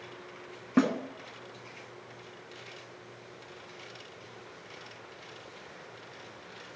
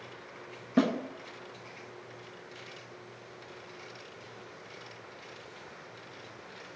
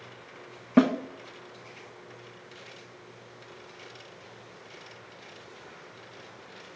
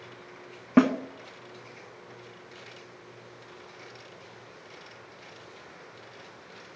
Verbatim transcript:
(no speech)